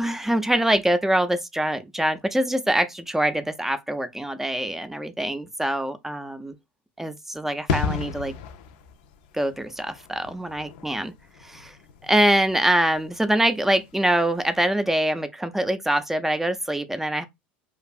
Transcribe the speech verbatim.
I'm trying to, like, go through all this junk junk, which is just the extra chore. I did this after working all day and everything, so, um, it's just, like, I finally need to, like, go through stuff, though, when I can. And, um, so then I, like, you know, at the end of the day, I'm, like, completely exhausted, but I go to sleep, and then I